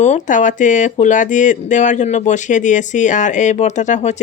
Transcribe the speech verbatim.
তাওয়াতে খোলা দিয়ে দেওয়ার জন্য বসিয়ে দিয়েছি। আর এই ভর্তাটা হচ্ছে